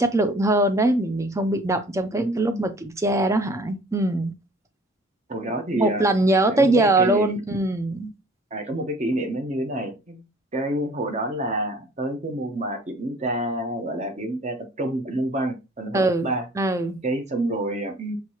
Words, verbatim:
chất lượng hơn đấy, mình mình không bị động trong cái, cái lúc mà kiểm tra đó Hải. Ừ. Hồi đó thì một lần nhớ tới giờ luôn. Ừ. À, có một cái kỷ niệm nó như thế này. Cái hồi đó là tới cái môn mà kiểm tra gọi là kiểm tra tập trung của môn văn và nó ừ. cấp ba. Ừ. Cái xong rồi